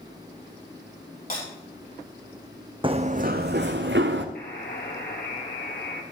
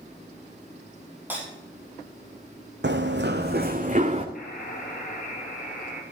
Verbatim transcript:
(no speech)